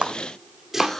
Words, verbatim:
(no speech)